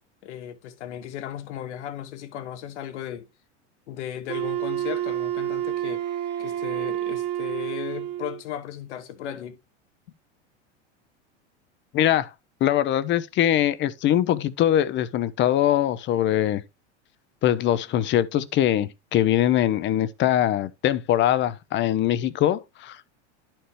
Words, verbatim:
Eh, pues también quisiéramos como viajar. No sé si conoces algo de, de, de algún concierto, algún cantante que, que esté, esté próximo a presentarse por allí. Mira, la verdad es que estoy un poquito de- desconectado sobre pues los conciertos que, que vienen en, en esta temporada en México.